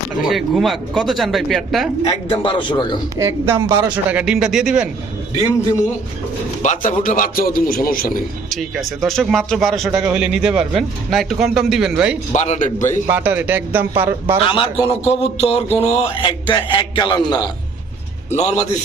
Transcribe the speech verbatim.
ঘুমাক কত চান ভাই পেয়ারটা? একদম বারোশো টাকা। একদম বারোশো টাকা। ডিমটা দিয়ে দিবেন? ডিম দিমু, বাচ্চা ফুটলে বাচ্চাও দিমু, সমস্যা নেই। ঠিক আছে দর্শক, মাত্র বারোশো টাকা হলে নিতে পারবেন। না একটু কম টম দিবেন ভাই? বাটার রেট ভাই, বাটার রেট একদম। আমার কোনো কবুতর কোনো একটা এক কালার না, নরমালি